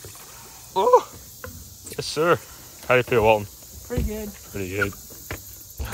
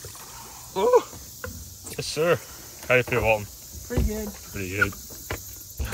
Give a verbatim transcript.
Oh, yes, sir. How do you feel, Walton? Pretty good. Pretty good.